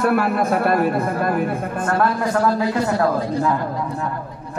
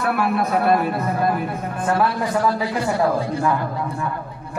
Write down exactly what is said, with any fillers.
सामान न सटावे सटावे सामान में सामान नहीं कर सटावे ना